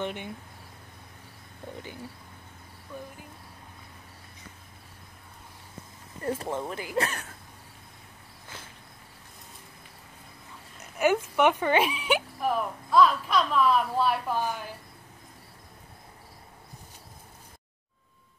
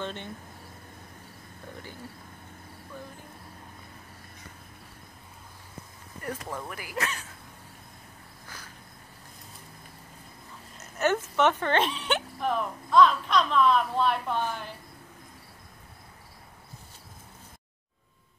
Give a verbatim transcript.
Loading. Loading. Loading. It's loading. It's buffering. Oh. Oh, come on, Wi-Fi.